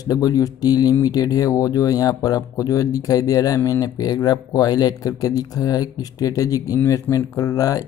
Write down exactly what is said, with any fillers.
W steel limited है वो जो है यहाँ पर आपको जो है दिखाई दे रहा है। मैंने पैराग्राफ को हाईलाइट करके दिखाया है कि स्ट्रेटेजिक इन्वेस्टमेंट कर रहा है।